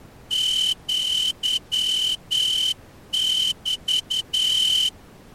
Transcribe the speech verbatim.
(no speech)